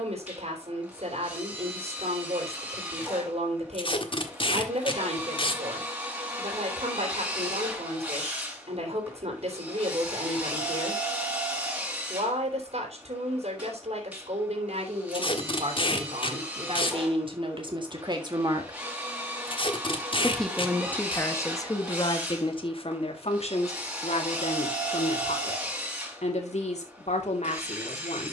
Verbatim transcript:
"Oh, Mister Casson," said Adam in his strong voice that could be heard along the table, "I've never dined here before, but I come by Captain Donnithorne's wish, and I hope it's not disagreeable to anybody here." "Why, the Scotch tunes are just like a scolding, nagging woman," Parker went on, without deigning to notice Mister Craig's remark. The people in the two parishes who derive dignity from their functions rather than from their pocket, and of these Bartle Massey was one.